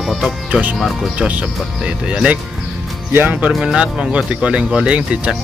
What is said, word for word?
foto Josh Marco Josh seperti itu ya Nik. Yang berminat monggo di calling-calling, dicek